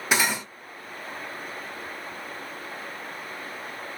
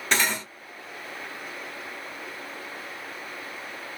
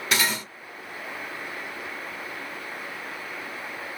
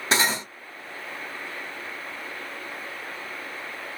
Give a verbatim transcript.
(no speech)